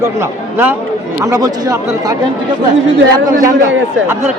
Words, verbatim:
না না আমরা বলছি যে আপনারা থাকেন, ঠিক আছে, আপনারা জানবেন আপনারা